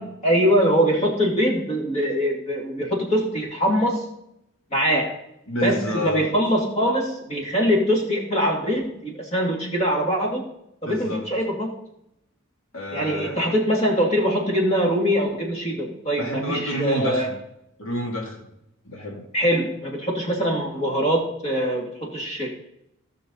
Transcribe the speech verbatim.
ايوه هو بيحط البيض وبيحط توست يتحمص معاه، بس ما بيخلص خالص بيخلي التوست يقفل على البيض يبقى ساندوتش كده على بعضه. طب انت ما بتحطش اي اضافات؟ آه يعني انت حطيت مثلا، انت قلت لي بحط جبنه رومي او جبنه شيدر، طيب بحب ما فيش الرومي مدخن، الرومي مدخن بحبه. حلو، ما بتحطش مثلا بهارات؟ ما بتحطش